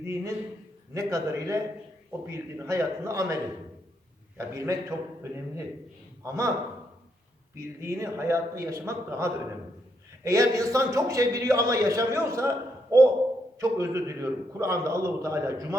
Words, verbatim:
bildiğinin ne kadarıyla o bildiğinin hayatında amel ediyor. Ya bilmek çok önemli. Ama bildiğini hayatta yaşamak daha da önemli. Eğer insan çok şey biliyor ama yaşamıyorsa o, çok özür diliyorum, Kur'an'da Allah-u Teala Cuma